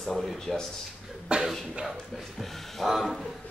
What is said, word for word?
Someone who just knows you about it, basically. Um,